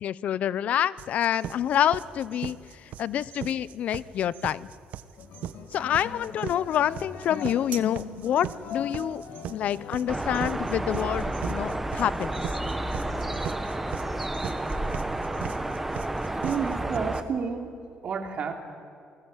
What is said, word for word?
your shoulder relaxed, and allow to be uh, this to be like your time. So I want to know one thing from you. You know, what do you like understand with the word, you know, happiness? You ask me what happened.